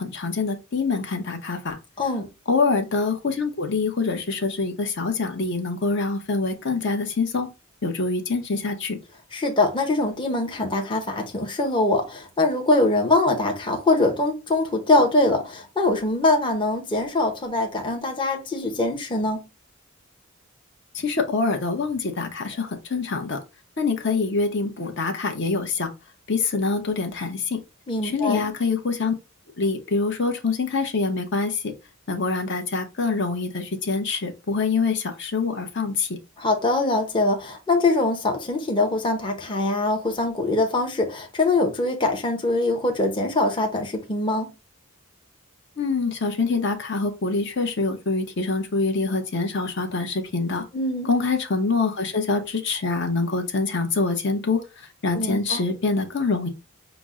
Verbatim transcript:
很常见的低门槛打卡法。哦，偶尔的互相鼓励，或者是设置一个小奖励，能够让氛围更加的轻松，有助于坚持下去。是的，那这种低门槛打卡法挺适合我。那如果有人忘了打卡，或者中中途掉队了，那有什么办法能减少挫败感，让大家继续坚持呢？其实偶尔的忘记打卡是很正常的，那你可以约定补打卡也有效，彼此呢多点弹性。明白。群里啊可以互相鼓励，比如说重新开始也没关系，能够让大家更容易的去坚持，不会因为小失误而放弃。好的，了解了。那这种小群体的互相打卡呀、互相鼓励的方式，真的有助于改善注意力或者减少刷短视频吗？嗯，小群体打卡和鼓励确实有助于提升注意力和减少刷短视频的。嗯，公开承诺和社交支持啊，能够增强自我监督，让坚明白。持变得更容易。